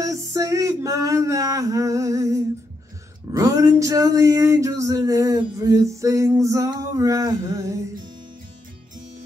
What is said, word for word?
Save my life. Run and tell the angels that everything's alright.